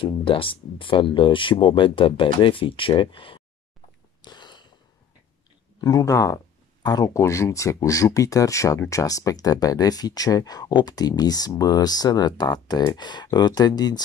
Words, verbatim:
في momenti benefice, Luna are o conjuncție cu Jupiter și aduce aspecte benefice, optimism, sănătate, tendință